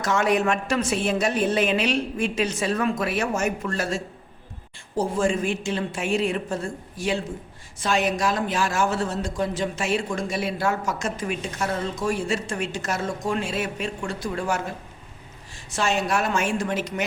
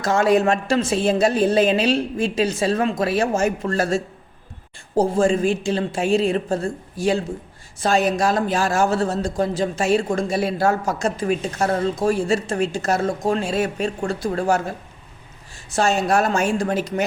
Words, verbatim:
காலையில் மட்டும் செய்யுங்கள், இல்லையெனில் வீட்டில் செல்வம் குறைய வாய்ப்புள்ளது. ஒவ்வொரு வீட்டிலும் தயிர் இருப்பது இயல்பு. சாயங்காலம் யாராவது வந்து கொஞ்சம் தயிர் கொடுங்கள் என்றால் பக்கத்து வீட்டுக்காரர்களுக்கோ எதிர்த்த வீட்டுக்காரர்களுக்கோ நிறைய பேர் கொடுத்து விடுவார்கள். சாயங்காலம் ஐந்து மணிக்கு மேல்